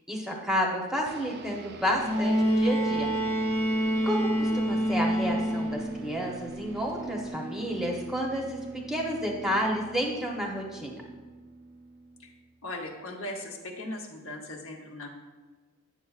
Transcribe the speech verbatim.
Isso acaba facilitando bastante o dia a dia. Como costuma ser a reação das crianças em outras famílias quando esses pequenos detalhes entram na rotina? Olha, quando essas pequenas mudanças entram na